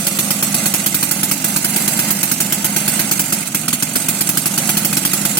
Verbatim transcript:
(no speech)